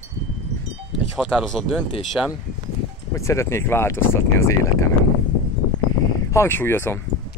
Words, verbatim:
egy határozott döntésem, hogy szeretnék változtatni az életemen. Hangsúlyozom,